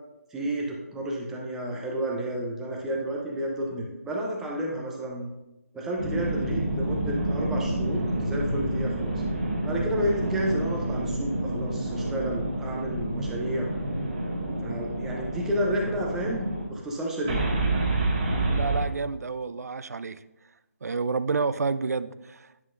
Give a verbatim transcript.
في technology تانية حلوة اللي هي اللي أنا فيها دلوقتي اللي هي الdot net بدأت أتعلّمها مثلًا دخلت فيها تدريب لمدة أربع شهور كنت زي الفل فيها خلاص، بعد كده بقيت جاهز إن أنا أطلع للسوق بقى خلاص أشتغل، أعمل مشاريع، فيعني دي كده الرحلة فاهم، باختصار شديد. لا لا جامد أوي والله عاش عليك، آآ وربنا يوفقك بجد.